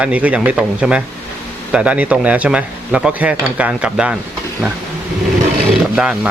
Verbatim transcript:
ด้านนี้ก็ยังไม่ตรงใช่ไหมแต่ด้านนี้ตรงแล้วใช่ไหมแล้วก็แค่ทำการกลับด้านนะกลับด้านมา